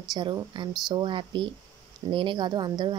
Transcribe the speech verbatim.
వచ్చారు. I'm so happy. నేనే కాదు అందరూ